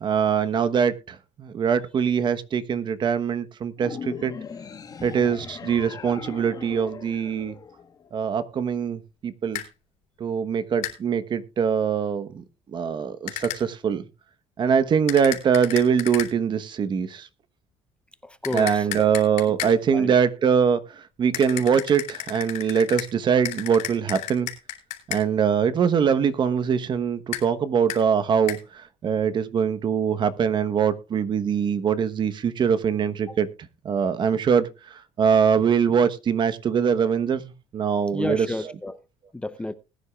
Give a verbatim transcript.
Uh, now that Virat Kohli has taken retirement from Test cricket, it is the responsibility of the uh, upcoming people to make it make it uh, uh, successful. And I think that uh, they will do it in this series. Of course. And uh, I think I that uh, we can watch it and let us decide what will happen. And uh, it was a lovely conversation to talk about uh, how uh, it is going to happen and what will be the what is the future of Indian cricket. Uh, I'm sure uh, we'll watch the match together, Ravinder. Now Yeah, let sure, us sure. Definitely.